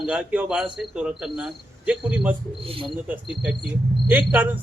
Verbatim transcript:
किंवा बाळासाहेब थोरातांना जे कोणी मत म्हणत असतील त्याची एक कारण